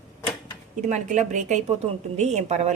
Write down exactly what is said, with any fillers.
ఇది మనకి ఇలా బ్రేక్ అయిపోతూ ఉంటుంది, ఏం పర్వాలేదు.